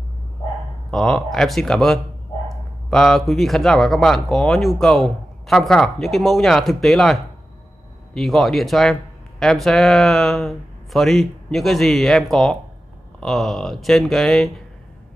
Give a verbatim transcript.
Đó, em xin cảm ơn. Và quý vị khán giả và các bạn có nhu cầu tham khảo những cái mẫu nhà thực tế này thì gọi điện cho em. Em sẽ free những cái gì em có ở trên cái